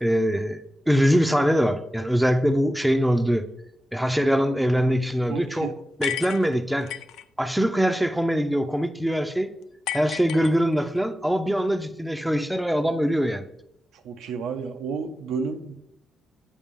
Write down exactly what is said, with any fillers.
Ee, üzücü bir sahne de var. Yani özellikle bu şeyin öldüğü, e, Haşerya'nın evlendiği kişinin öldüğü çok beklenmedik. Yani aşırı her şey komedi gidiyor, komik gidiyor her şey. Her şey gırgırında falan ama bir anda ciddileşiyor işler ve adam ölüyor yani. Çok iyi var ya. O bölüm